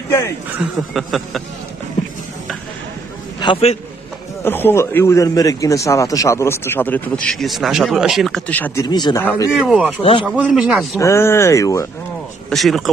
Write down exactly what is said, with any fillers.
حفيظ الخو يودا المراكينا سبعطاش عذر ستاش عذر ثمنطاش اثناش عذر اش ينقد تاع دير ميزان حفيظ ايوا شو تاع عذر ميزان ايوا اش